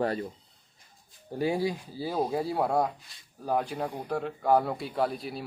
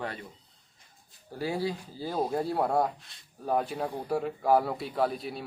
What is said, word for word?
आ जाओ। तो लें जी, ये हो गया जी हमारा लाल चीना कबूतर, काल नोकी काली चीनी